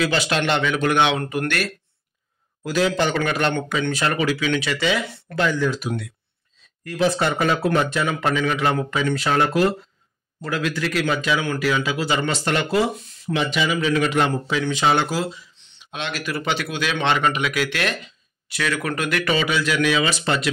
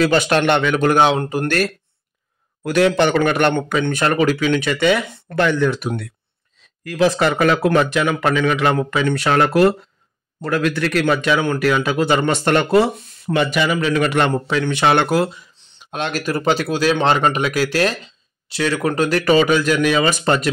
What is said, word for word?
Bus స్టాండ్లో అవైలబుల్గా ఉంటుంది. ఉదయం పదకొండు గంటల ముప్పై నిమిషాలకు ఉడిపి నుంచి అయితే బయలుదేరుతుంది. ఈ బస్ కర్కలకు మధ్యాహ్నం పన్నెండు గంటల ముప్పై నిమిషాలకు, ముడబిద్రికి మధ్యాహ్నం ఒంటి గంటకు, ధర్మస్థలకు మధ్యాహ్నం రెండు గంటల ముప్పై నిమిషాలకు, అలాగే తిరుపతికి ఉదయం ఆరు గంటలకైతే చేరుకుంటుంది. టోటల్ జర్నీ అవర్స్ పద్దెనిమిది